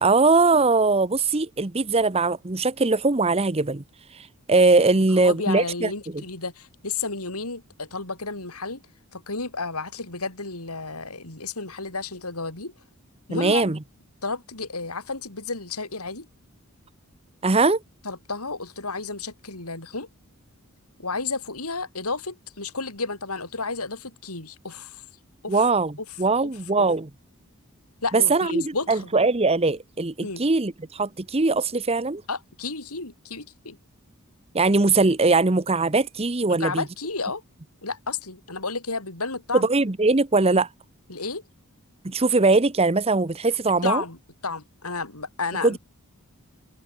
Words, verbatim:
اه بصي، البيتزا انا بعمل مشكل لحوم وعليها جبن. آه خرابي على الجلاش اللي انت كسر. بتقوليه ده. لسه من يومين طالبه كده من محل، فكريني ابقى ابعت لك بجد ال- الاسم المحل ده عشان تجاوبيه. المهم يعني تمام. طلبت ج- آه، عارفه انت البيتزا الشرقي العادي؟ اها. طلبتها وقلت له عايزه مشكل لحوم، وعايزه فوقيها اضافه مش كل الجبن طبعا، قلت له عايزه اضافه كيوي. اوف اوف واو اوف واو اوف واو. اوف. لا بس انا عايزه اسال وبيظبطها. سؤال يا الاء، ال- امم الكيوي اللي بيتحط كيوي اصلي فعلا؟ اه كيوي كيوي كيوي كيوي. يعني مسل يعني مكعبات كيوي ولا مكعبات بيجي؟ كيوي اه. لا اصلي انا بقول لك هي بتبان من الطعم. طيب بعينك ولا لا؟ الايه؟ بتشوفي بعينك يعني مثلا وبتحسي طعمها؟ الطعم الطعم انا ب- انا.